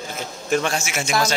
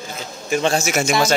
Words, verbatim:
Oke. Terima kasih Kanjeng Mas.